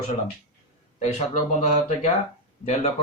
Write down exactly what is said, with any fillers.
বসালাম, তাই সাত লক্ষ পঞ্চাশ হাজার টাকা দেড় লক্ষ